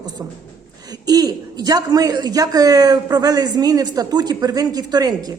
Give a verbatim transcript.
І як ми як провели зміни в статуті первинки і вторинки.